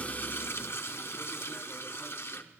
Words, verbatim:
(no speech)